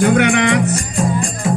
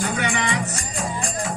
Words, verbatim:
Dobranoc.